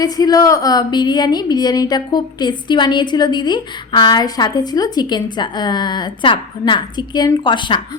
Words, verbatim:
ছিল বিরিয়ানি, বিরিয়ানিটা খুব টেস্টি বানিয়েছিল দিদি। আর সাথে ছিল চিকেন চাপ, না চিকেন কষা।